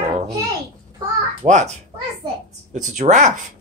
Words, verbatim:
Hey, Paul. What? What is it? It's a giraffe.